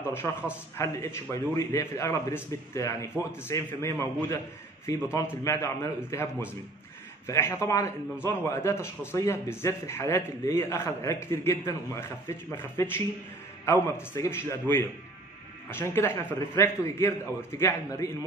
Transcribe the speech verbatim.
اقدر اشخص هل الاتش بايلوري اللي هي في الاغلب بنسبه يعني فوق تسعين في المية موجوده في بطانه المعده وعملوا التهاب مزمن. فاحنا طبعا المنظار هو اداه تشخيصيه بالذات في الحالات اللي هي اخذ علاج كتير جدا وما خفتش ما خفتش او ما بتستجيبش للادويه. عشان كده احنا في الريفراكتوري جيرد او ارتجاع المريء